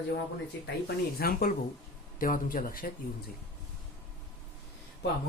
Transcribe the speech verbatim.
जेव्हा आपण याचे टाईप आणि एक्झाम्पल पाहू तेव्हा तुमच्या लक्षात येऊन जाईल. पहा